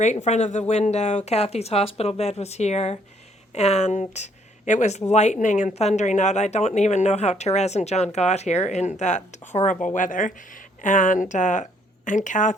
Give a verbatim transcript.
right in front of the window. Kathy's hospital bed was here, and it was lightning and thundering out. I don't even know how Therese and John got here in that horrible weather. And uh, and Kathy